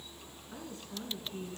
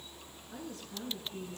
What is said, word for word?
I was fond of these.